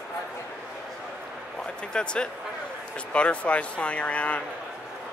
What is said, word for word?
Well, I think that's it. There's butterflies flying around.